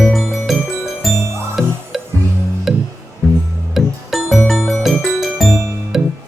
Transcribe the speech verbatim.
(no speech)